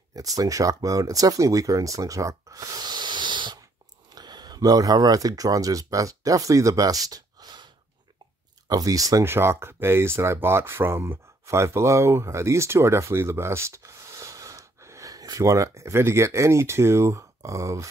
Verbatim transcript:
It's Slingshot mode. It's definitely weaker in Slingshot mode. However, I think Dronzer's best, definitely the best of the Slingshot bays that I bought from Five Below. Uh, these two are definitely the best. If you want to, if you had to get any two of